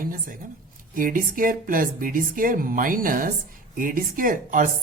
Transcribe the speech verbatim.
minus आएगा ना, A D square plus B D square minus A D square और